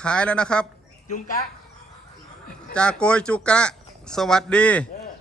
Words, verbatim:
ขายแล้วนะครับจุงกะจากโกยจุกะสวัสดี